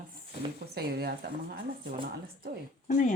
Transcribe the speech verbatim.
Sabi ko sa'yo, yata mga alas. Walang alas to eh. Ano yan?